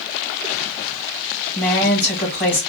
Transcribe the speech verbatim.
Man took a place